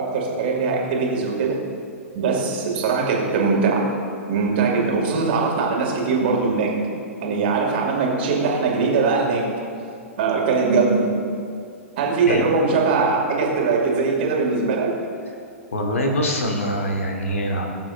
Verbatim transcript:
اكتر سفريه فيها اكتيفيتيز وكده، بس بصراحه كانت ممتعه ممتعه جدا، وخصوصا اتعرفنا على ناس كتير برضو هناك، يعني عارف عملنا شله احنا جديده بقى هناك، فكانت جامده. هل في تجربه مشابهه حاجه تبقى كده- زي كده بالنسبه لك؟ والله بص انا يعني